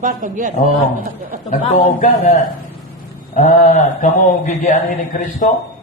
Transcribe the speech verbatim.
Oh, nagtuog ka nga, ah, kamo gigianhin ni Kristo?